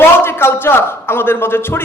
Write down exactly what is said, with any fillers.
যে কালচার আমাদের মাঝে ছড়িয়ে